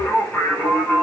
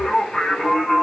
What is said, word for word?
(no speech)